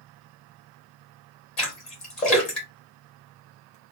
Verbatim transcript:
(no speech)